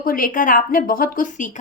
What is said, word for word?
को लेकर आपने बहुत कुछ सीखा।